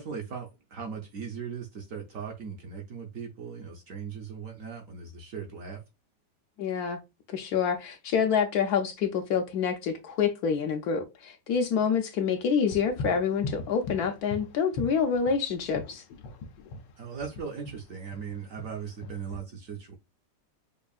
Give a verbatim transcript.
definitely found how much easier it is to start talking and connecting with people, you know, strangers and whatnot, when there's the shared laugh. Yeah, for sure. Shared laughter helps people feel connected quickly in a group. These moments can make it easier for everyone to open up and build real relationships. Oh, that's real interesting. I mean, I've obviously been in lots of situ-